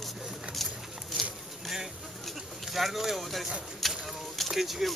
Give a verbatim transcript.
ね、あれの上を大谷さん、あの建築現場